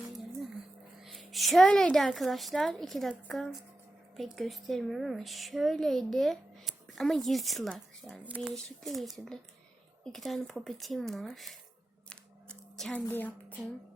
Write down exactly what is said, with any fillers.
Şöyleydi arkadaşlar. iki dakika. Pek göstermiyorum ama şöyleydi. Ama yırtılı yani. Birleşikli yırtılı. İki tane popetim var. Kendi yaptım.